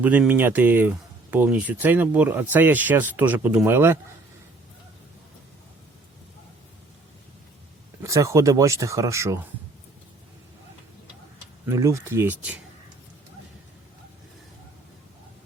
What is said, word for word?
Будемо міняти повністю цей набор, а це я зараз теж подумаю, але це ходить, бачите, хорошо. Ну, люфт є.